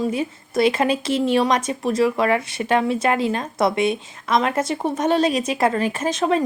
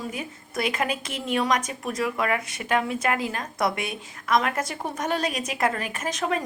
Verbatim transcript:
মন্দির। তো এখানে কি নিয়ম আছে পুজো করার সেটা আমি জানি না, তবে আমার কাছে খুব ভালো লেগেছে, কারণ এখানে সবাই